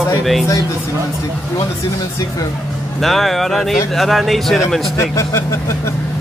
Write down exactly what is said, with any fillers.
Save, save the cinnamon stick. You want the cinnamon stick for? No, I don't need. I don't need cinnamon sticks.